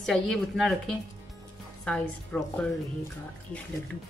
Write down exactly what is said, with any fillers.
चाहिए उतना रखें, साइज प्रॉपर रहेगा एक लड्डू